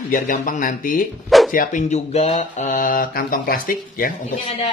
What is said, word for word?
biar gampang nanti. Siapin juga uh, kantong plastik ya untuk